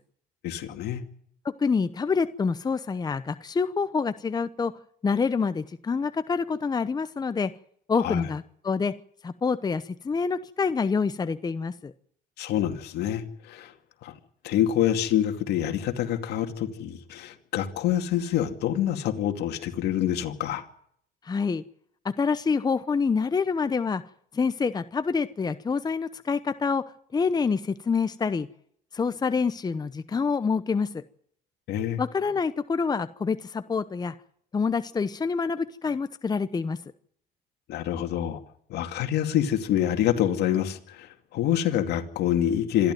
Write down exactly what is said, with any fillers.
ですよね。特にタブレットの操作や学習方法が違うと、慣れるまで時間がかかることがありますので、多くのはい。学校でサポートや説明の機会が用意されています。そうなんですね。あの転校や進学でやり方が変わるとき、学校や先生はどんなサポートをしてくれるんでしょうか？はい。新しい方法に慣れるまでは、先生がタブレットや教材の使い方を丁寧に説明したり、操作練習の時間を設けます。ええ、わからないところは個別サポートや友達と一緒に学ぶ機会も作られています。なるほど。わかりやすい説明ありがとうございます。保護者が学校に意見や